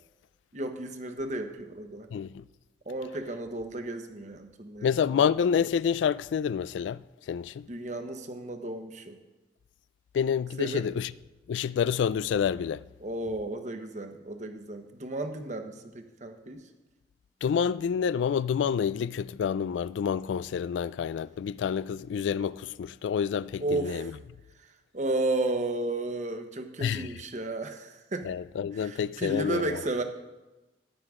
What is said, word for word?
Yok, İzmir'de de yapıyor arada. Hı hı. Ama pek Anadolu'da gezmiyor yani turneyi. Mesela Manga'nın en sevdiğin şarkısı nedir mesela senin için? Dünyanın sonuna doğmuşum. Benimki de şeyde ışık, ışıkları söndürseler bile. Oo, o da güzel, o da güzel. Duman dinler misin peki kanka hiç? Duman dinlerim ama Duman'la ilgili kötü bir anım var. Duman konserinden kaynaklı. Bir tane kız üzerime kusmuştu. O yüzden pek Of. dinleyemiyorum. Oo, çok kötüymüş ya. Evet, o yüzden pek Pilli sevemiyorum bebek onu. sever